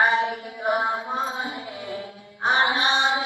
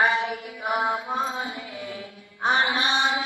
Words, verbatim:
मालिक तो मोहे आना